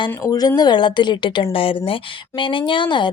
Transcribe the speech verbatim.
ഞാൻ ഉഴുന്ന് വെള്ളത്തിലിട്ടിട്ടുണ്ടായിരുന്നേ. മെനഞ്ഞാന്നായിരുന്നു